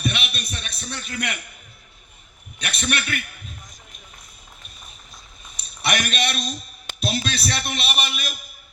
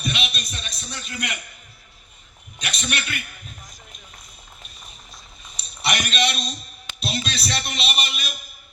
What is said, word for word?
Janardhan sir, ex-military man, ex-military. ఆయన గారు తొంభై శాతం లాభాలు లేవు.